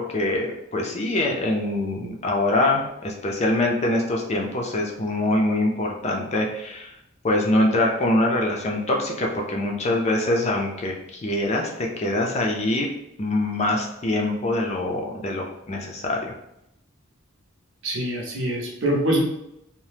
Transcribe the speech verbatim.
Que, pues sí, en ahora, especialmente en estos tiempos, es muy, muy importante, pues, no entrar con una relación tóxica, porque muchas veces, aunque quieras, te quedas ahí más tiempo de lo de lo necesario. Sí, así es. Pero pues